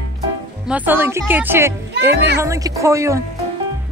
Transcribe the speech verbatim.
Masalınki keçi, Emirhan'ınki koyun.